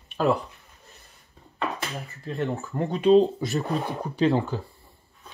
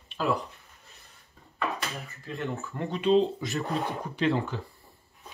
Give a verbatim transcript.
Alors, j'ai récupéré donc mon couteau, j'ai coupé donc